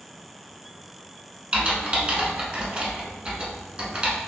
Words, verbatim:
(no speech)